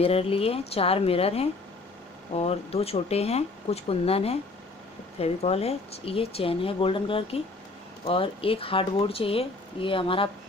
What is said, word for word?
Mirror लिए, चार mirror हैं और दो छोटे हैं, कुछ कुंदन है, फेविकॉल है, ये चेन है गोल्डन कलर की और एक हार्डबोर्ड चाहिए। ये हमारा